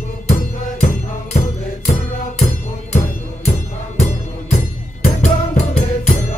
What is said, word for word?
(no speech)